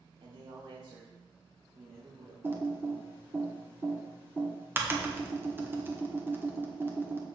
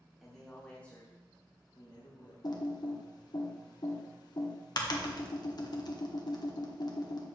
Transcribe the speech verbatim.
And they all answered, "We never will."